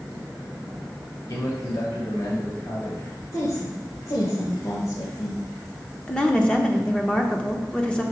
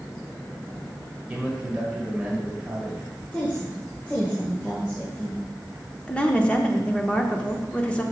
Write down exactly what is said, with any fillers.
He was conducted to Manville College. Tennyson, Tennyson, Alice Wakeman. The man ascending the remarkable, with his